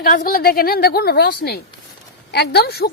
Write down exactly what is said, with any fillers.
গাছগুলো দেখে নেন, দেখুন রস নেই, একদম শুকনো।